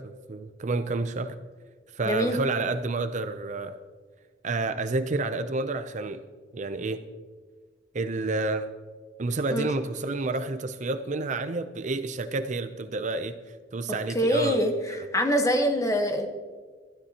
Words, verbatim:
كمان كام شهر. جميل. فبحاول على قد ما اقدر آه، اذاكر على قد ما اقدر، عشان يعني ايه ال- المسابقه دي لما مم. توصل لمراحل تصفيات منها عاليه، بايه الشركات هي اللي بتبدا بقى ايه تبص عليكي. اوكي. اه. عامله زي